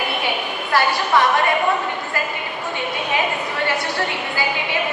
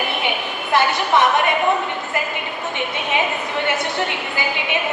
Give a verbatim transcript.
सारी जो पावर है वो हम रिप्रेजेंटेटिव को देते हैं, जिसकी वजह से जो रिप्रेजेंटेटिव